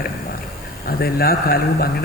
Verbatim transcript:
അതെല്ലാ കാലവും അങ്ങനെ